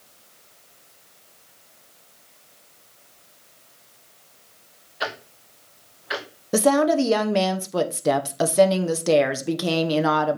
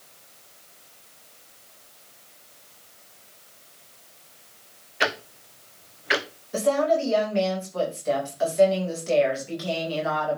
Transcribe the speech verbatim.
The sound of the young man's footsteps ascending the stairs became inaudible.